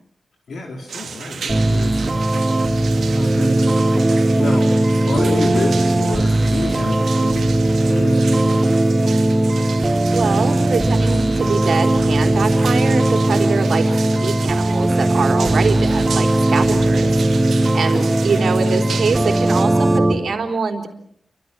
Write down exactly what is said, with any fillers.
Yeah, that's, that's right. Well, pretending to be dead can backfire if the predator likes to eat animals that are already dead, like scavengers. And, you know, in this case, it can also put the animal in